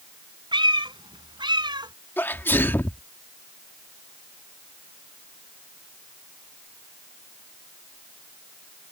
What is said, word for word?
(no speech)